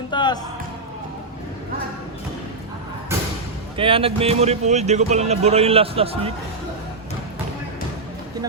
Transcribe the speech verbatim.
Kaya nag-memory full, di ko pala nabura yung last last week.